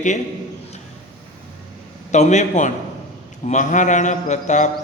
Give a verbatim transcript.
કે તમે પણ મહારાણા પ્રતાપ